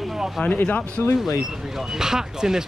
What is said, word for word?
and it is absolutely packed in this